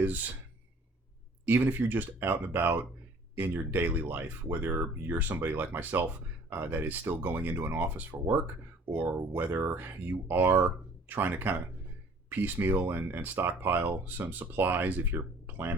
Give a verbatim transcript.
is, even if you're just out and about in your daily life, whether you're somebody like myself uh, that is still going into an office for work, or whether you are trying to kind of piecemeal and, and stockpile some supplies if you're planning